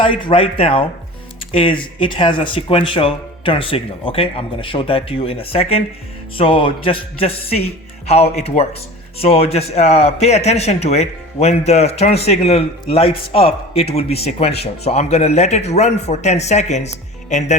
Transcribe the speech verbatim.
site right now is it has a sequential turn signal. Okay, I'm going to show that to you in a second. So just just see how it works. So just uh, pay attention to it. When the turn signal lights up, it will be sequential. So I'm going to let it run for ten seconds and then